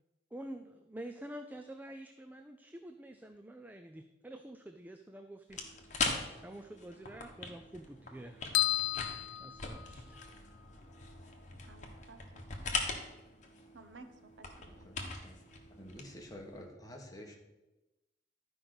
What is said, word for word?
اون میسن هم که اصلا رأیش به من چی بود؟ میسن به من رأی میدی ولی خوب شد دیگه، اسمم گفتی همون شد، بازی رفت، بازم خوب بود دیگه. اصلا نیستش هستش